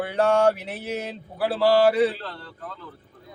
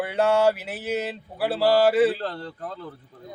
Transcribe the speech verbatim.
வினையேன் புகழுமாறு